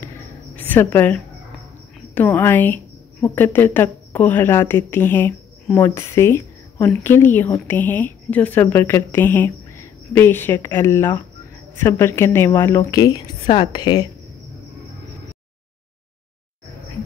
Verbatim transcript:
सब्र, दुआएं मुकद्दर तक को हरा देती हैं। मुझसे उनके लिए होते हैं जो सब्र करते हैं। बेशक अल्लाह सब्र करने वालों के साथ है।